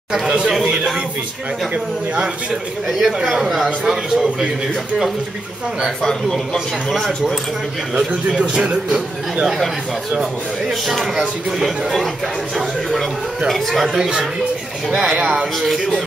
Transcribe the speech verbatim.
Dat is via de wifi. Ik heb nog niet aangezet. En je hebt camera's, weet je zo over nu. Dan moet de microfoon uit. Ik vaak nog wel langs een geluid hoor. Dat doet hij toch zelf? Ja, die gaat zo. En je hebt camera's die doen je. Hier maar dan iets waar deze niet. Ja, ja.